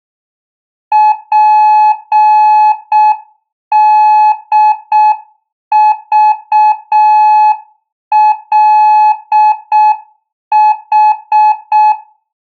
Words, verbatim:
(no speech)